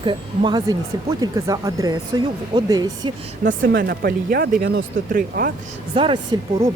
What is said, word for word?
В магазині Сільпо тільки за адресою в Одесі на Семена Палія, дев'яносто три А. Зараз Сільпо робить